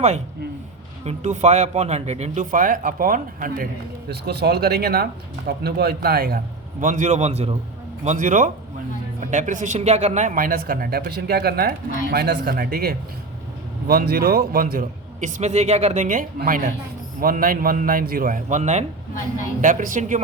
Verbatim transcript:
भाई into five upon hundred into five upon hundred इसको solve करेंगे ना तो अपने को इतना आएगा one zero one zero one zero depreciation क्या करना है माइनस करना है डेप्रिसिएशन क्या करना है माइनस करना है ठीक है वन जीरो वन जीरो इसमें से क्या कर देंगे minus one nine one nine zero है वन नाइन डेप्रिसिएशन क्यों